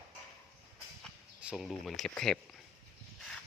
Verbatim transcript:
ทรงดูเหมือนแคบ